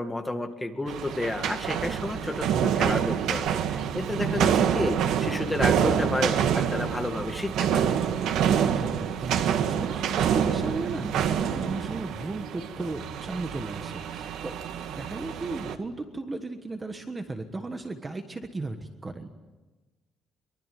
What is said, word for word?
মতামতকে গুরুত্ব দেয়া আর শেখার সময় ছোট ছোট খেলা করতে হবে। এতে দেখা যাচ্ছে কি শিশুদের আগ্রহটা বাড়ে আর তারা ভালোভাবে শিখতে পারে। আমাদের সামনে না অনেক সময় ভুল তথ্য সামনে চলে আসে। তো দেখা যায় কি ভুল তথ্যগুলো যদি কিনা তারা শুনে ফেলে তখন আসলে গাইড সেটা কিভাবে ঠিক করেন?